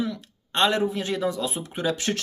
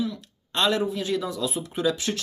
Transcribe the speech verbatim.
ale również jedną z osób, które przyczyniły